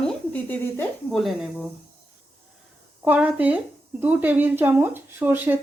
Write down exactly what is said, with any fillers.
আমি দিতে দিতে বলে নেব। কড়াতে দু টেবিল চামচ সর্ষের